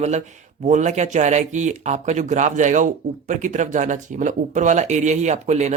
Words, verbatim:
मतलब बोलना क्या चाह रहा है कि आपका जो ग्राफ जाएगा वो ऊपर की तरफ जाना चाहिए, मतलब ऊपर वाला एरिया ही आपको लेना